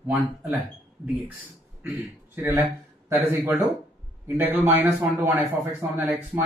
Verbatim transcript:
one dx. That is equal to integral minus one to one f of x, x minus